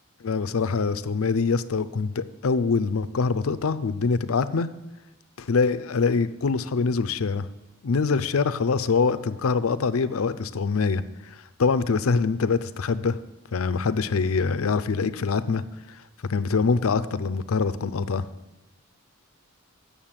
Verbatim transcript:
لا بصراحة يا اسطى الأغنية دي يا اسطى، كنت أول ما الكهرباء تقطع والدنيا تبقى عتمة، تلاقي ألاقي كل أصحابي نزلوا الشارع. ننزل الشارع خلاص، هو وقت الكهرباء قطع دي يبقى وقت استغماية. طبعا بتبقى سهل إن أنت بقى تستخبى، فمحدش هيعرف يلاقيك في العتمة. فكانت بتبقى ممتعة أكتر لما الكهرباء تكون قاطعة.